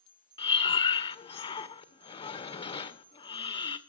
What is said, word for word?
(no speech)